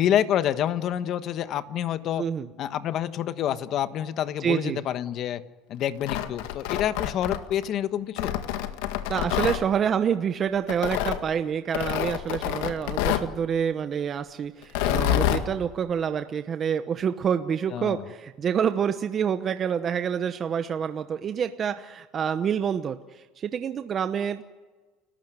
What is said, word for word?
মিলাই করা যায়। যেমন ধরেন যে হচ্ছে যে আপনি হয়তো হু, হু। আ আপনার বাসায় ছোট কেউ আছে। তো আপনি হচ্ছে তাদেরকে জি, বলে জি। যেতে পারেন যে দেখবেন একটু। তো এটা আপনি শহরে পেয়েছেন এরকম কিছু? না আসলে শহরে আমি বিষয়টা তেমন একটা পাইনি। কারণ আমি আসলে শহরে অনেক বছর ধরে মানে আছি। এবং আমি যেটা লক্ষ্য করলাম আরকি এখানে অসুখ হোক, বিসুখ হোক, আ যেকোনো পরিস্থিতি হোক না কেন দেখা গেল যে সবাই সবার মতো। এই যে একটা আ মিলবন্ধন সেটা কিন্তু গ্রামের